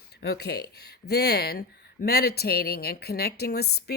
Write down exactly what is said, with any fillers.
Okay, then meditating and connecting with spirit.